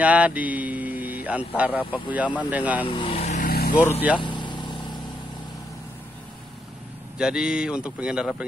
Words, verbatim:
Di antara Pakuyaman dengan Gorut ya. Jadi untuk pengendara pengendara